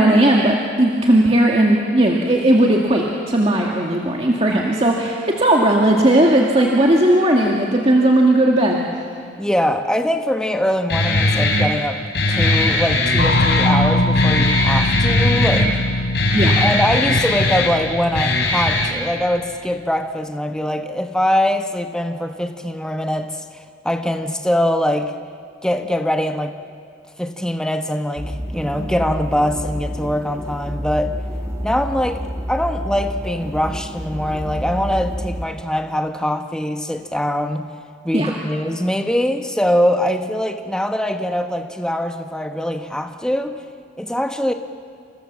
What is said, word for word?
nine a m, but compare and, you know, it, it would equate to my early morning for him. So it's all relative. It's like, what is a morning? It depends on when you go to bed. Yeah, I think for me, early morning is like getting up two, like two to three hours before you have to, like, yeah. And I used to wake up like when I had to. Like I would skip breakfast and I'd be like, if I sleep in for fifteen more minutes, I can still like get get ready in like fifteen minutes and like, you know, get on the bus and get to work on time. But now I'm like, I don't like being rushed in the morning. Like I want to take my time, have a coffee, sit down, read yeah. the news maybe. So I feel like now that I get up like two hours before I really have to, it's actually